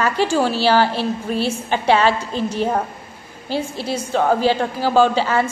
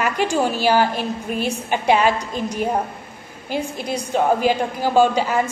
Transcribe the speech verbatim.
Macedonia in Greece attacked India. Means it is, we are talking about the answer.